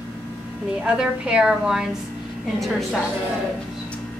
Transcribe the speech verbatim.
The other pair of lines intersect.